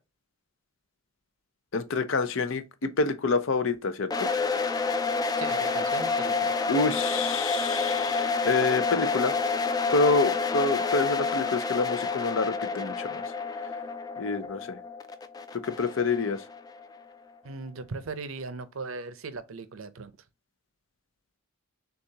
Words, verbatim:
Entre canción y, y película favorita, ¿cierto? Sí, entre canción y película. Uy, eh, película. Pero, pero, pero esa es la película, es que la música no la repite mucho más. Y no sé. ¿Tú qué preferirías? Mm, yo preferiría no poder, sí, la película de pronto.